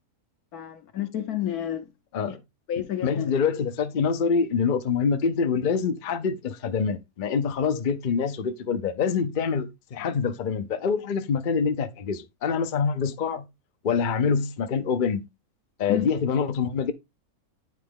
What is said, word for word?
فانا شايفه ان هي اه كويسه ما انت جدا. دلوقتي لفتت نظري لنقطه مهمه جدا، ولازم تحدد الخدمات. ما انت خلاص جبت الناس وجبت كل ده، لازم تعمل تحدد الخدمات بقى. اول حاجه في المكان اللي انت هتحجزه، انا مثلا هحجز قاعه ولا هعمله في مكان اوبن؟ آه مم. دي هتبقى نقطه مهمه جدا.